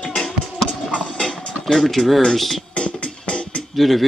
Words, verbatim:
David Travers did a video